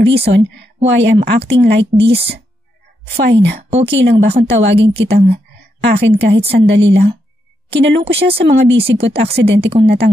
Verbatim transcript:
reason why I'm acting like this. Fine, okay lang ba kung tawagin kitang akin kahit sandali lang? Kinulong ko siya sa mga bisig ko at aksidente kong natang